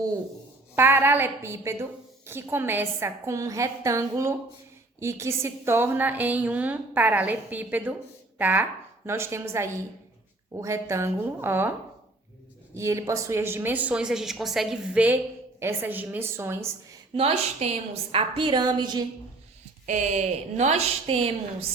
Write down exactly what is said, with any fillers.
o paralelepípedo que começa com um retângulo e que se torna em um paralelepípedo, tá? Nós temos aí o retângulo, ó, e ele possui as dimensões, a gente consegue ver essas dimensões. Nós temos a pirâmide, é, nós temos